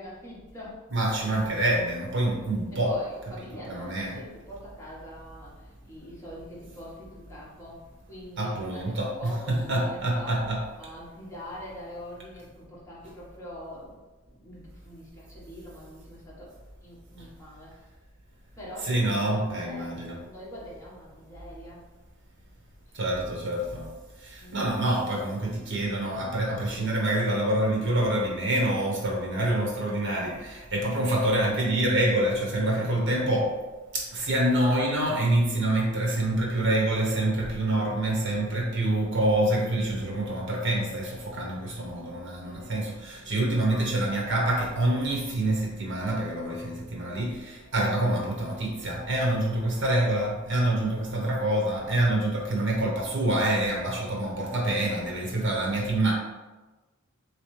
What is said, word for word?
Ma ci mancherebbe, ma poi un un E po', poi capito, famiglia non non è che ti porta a casa i i soldi che ti porti sul capo, quindi bisogna anche un Appunto. po' come dire, no, uhm, guidare, dare ordine, p portarti proprio mi p mi dispiace dirlo, ma l'ultimo è stato in infame. Però Sì, no? Eh, comunque immagino. noi guadagniamo una miseria. Certo, certo. No, no, no, poi comunque ti chiedono, a pre a prescindere magari dal lavorare di più o lavorare di meno, o straordinari o non straordinari, è proprio un fattore anche di regole, cioè sembra che col tempo si annoino e inizino a mettere sempre più regole, sempre più norme, sempre più cose che tu dici a un certo punto: "Ma perché mi stai soffocando in questo modo? Non ha non ha senso". Cioè io ultimamente c'è la mia capa che ogni fine settimana, perché lavoro i fine settimana lì, arriva con una brutta notizia: "Eh, hanno aggiunto questa regola, eh, hanno aggiunto quest'altra cosa, eh, hanno aggiunto", che non è colpa sua, eh, lei ha lasciato con portapena, deve rispettare la mia team, ma